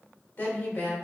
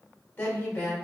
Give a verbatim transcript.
Then he bent